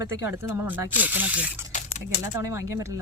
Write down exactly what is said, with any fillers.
അപ്പോഴത്തേക്കും അടുത്ത് നമ്മൾ ഉണ്ടാക്കി വെക്കണം. എനിക്ക് എല്ലാ തവണയും വാങ്ങിക്കാൻ പറ്റില്ല.